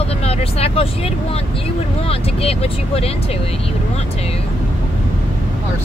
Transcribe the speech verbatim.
The motorcycles, you'd want, you would want to get what you put into it. You would want to.